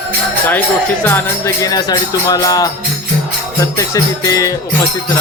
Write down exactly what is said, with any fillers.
काही गोष्टीचा आनंद घेण्यासाठी तुम्हाला प्रत्यक्ष तिथे उपस्थित